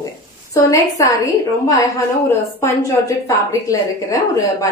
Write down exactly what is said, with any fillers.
So next saree ரொம்ப அழகான ஒரு ஸ்பஞ்ச் ஜார்ஜெட் ஃபேப்ரிக்ல இருக்கிற ஒரு